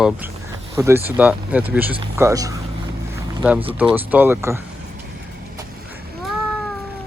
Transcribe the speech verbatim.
Добре, ходи сюди, я тобі щось покажу. Йдемо за того столика.